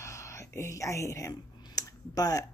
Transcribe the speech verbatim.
I hate him. But